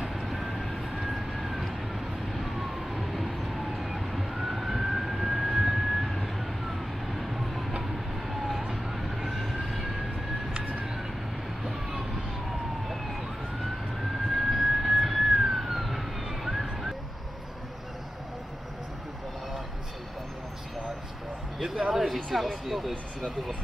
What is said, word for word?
Jedno, ale jeśli się właśnie to jest